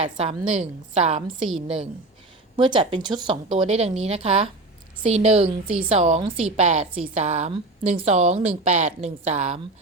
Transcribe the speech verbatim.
แปด สาม หนึ่ง สาม สี่ หนึ่งเมื่อจัดเป็นชุดสองตัวได้ดังนี้นะคะสี่ หนึ่ง สี่ สอง สี่ แปด สี่ สาม หนึ่ง สอง หนึ่ง แปด หนึ่ง สาม